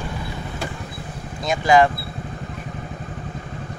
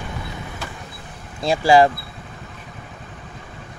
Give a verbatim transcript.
Ingat, love.